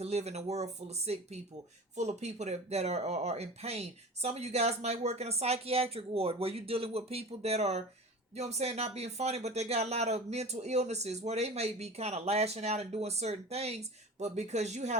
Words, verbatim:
to live in a world full of sick people, full of people that, that are, are, are in pain. Some of you guys might work in a psychiatric ward where you're dealing with people that are, you know what I'm saying, not being funny, but they got a lot of mental illnesses where they may be kind of lashing out and doing certain things, but because you have